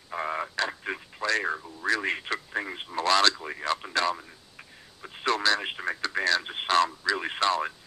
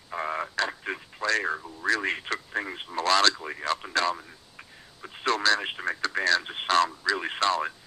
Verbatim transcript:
uh, active player who really took things melodically up and down, and, but still managed to make the band just sound really solid.